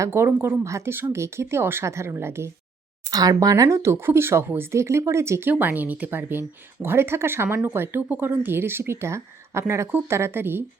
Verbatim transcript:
গরম গরম ভাতের সঙ্গে খেতে অসাধারণ লাগে। আর বানানো তো খুবই সহজ, দেখলে পরে যে কেউ বানিয়ে নিতে পারবেন। ঘরে থাকা সামান্য কয়েকটা উপকরণ দিয়ে রেসিপিটা আপনারা খুব তাড়াতাড়ি